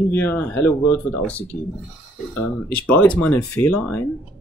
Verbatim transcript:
wir Hello World wird ausgegeben. Ähm, ich baue jetzt mal einen Fehler ein.